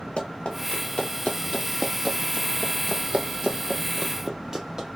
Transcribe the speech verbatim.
(no speech)